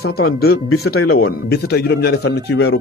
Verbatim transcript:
cent trente-deux bi si tey la woon bi si tey juróom-ñaari fan ci weeru